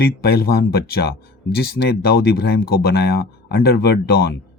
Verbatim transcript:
पहलवान बच्चा जिसने दाऊद इब्राहिम को बनाया अंडरवर्ल्ड डॉन।